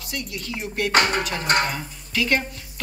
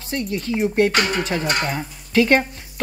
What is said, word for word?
से यही UPI pin पूछा जाता है। ठीक है।